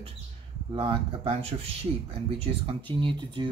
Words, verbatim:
like a bunch of sheep, and we just continue to do